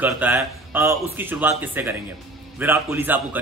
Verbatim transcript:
करता है, उसकी शुरुआत किससे करेंगे? विराट कोहली से आपको